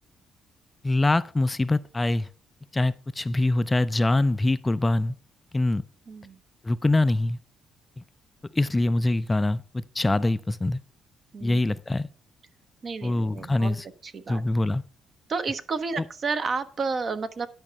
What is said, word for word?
लाख मुसीबत आए, चाहे कुछ भी हो जाए, जान भी कुर्बान, लेकिन हुँ, रुकना नहीं है। ठीक, तो इसलिए मुझे ये गाना कुछ ज़्यादा ही पसंद है। यही हुँ। लगता है, नहीं, नहीं, नहीं, वो नहीं, गाने बहुत से अच्छी जो बात। भी बोला। तो इसको फिर तो अक्सर आप अ, मतलब